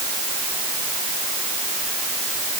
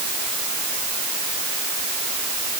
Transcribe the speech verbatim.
(no speech)